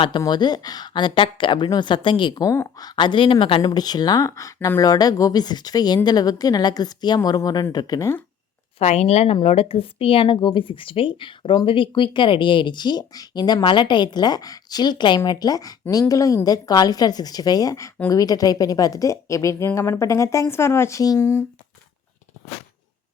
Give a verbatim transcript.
பார்த்தும் போது அந்த டக் அப்படின்னு ஒரு சத்தம் கேட்கும். அதுலேயே நம்ம கண்டுபிடிச்சிடலாம் நம்மளோட கோபி சிக்ஸ்டி ஃபைவ் எந்த அளவுக்கு நல்லா கிறிஸ்பியாக மொறுமொறுன்னு இருக்குன்னு. ஃபைனலாக நம்மளோட கிறிஸ்பியான கோபி சிக்ஸ்டி ஃபைவ் ரொம்பவே குயிக்காக ரெடி ஆகிடுச்சு. இந்த மழை டயத்தில் சில் கிளைமேட்டில் நீங்களும் இந்த காலிஃப்ளவர் சிக்ஸ்டி ஃபைவை உங்கள் வீட்டை ட்ரை பண்ணி பார்த்துட்டு எப்படி இருக்குன்னு கமெண்ட் பண்ணுங்கள். தேங்க்ஸ் ஃபார் வாட்சிங்.